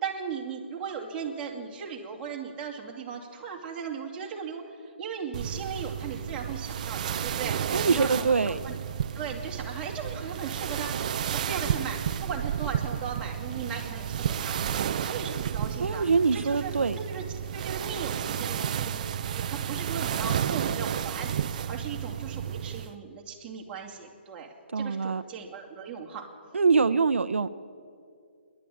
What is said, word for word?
但是你你如果有一天你在你去旅游，或者你到什么地方去，突然发现个礼物，觉得这个礼物，因为你心里有它，你自然会想到它，对不对？你说的对。对，你就想到它，哎，这个好像很适合他，我非要给他买，不管他多少钱我都要买。你买给他，你送给他，他也是很高兴的。我觉得你说的对。这就是这就是密友之间的东西，它不是说你要送你要还，而是一种就是维持一种你们的亲密关系。对，这个是我建议有有用哈。嗯，有用有用。